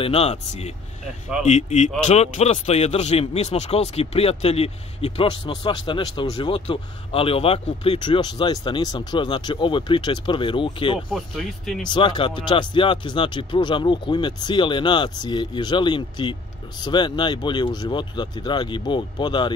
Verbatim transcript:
nacije. E, hvala, I, i hvala, čvrsto je držim, mi smo školski prijatelji i prošli smo svašta nešto u životu, ali ovakvu priču još zaista nisam čuo, znači ovo je priča iz prve ruke. sto posto istini. Svaka ti čast, ja ti znači pružam ruku u ime cijele nacije i želim ti sve najbolje u životu, da ti dragi Bog podari.